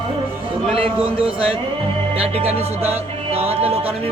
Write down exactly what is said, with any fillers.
उरलेले एक दोन दिवस आहेत त्या ठिकाणी सुद्धा गावातल्या लोकांना मी